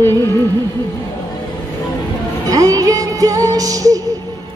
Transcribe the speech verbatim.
爱人的心